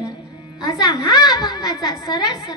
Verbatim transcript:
असा हा अभंगाचा सरळ